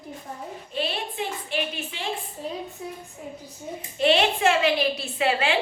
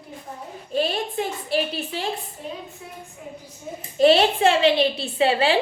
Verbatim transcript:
eight six eighty-six, eight six eighty-six, eight seven eighty-seven,